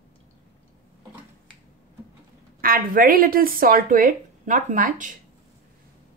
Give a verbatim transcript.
Add very little salt to it, not much.